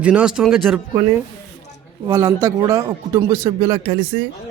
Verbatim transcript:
దినోత్సవంగా జరుపుకొని వాళ్ళంతా కూడా ఒక కుటుంబ సభ్యులా కలిసి